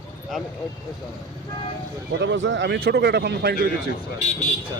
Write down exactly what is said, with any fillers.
কথা বলছে আমি ছোট করে একটা ফাইন করে দিচ্ছি।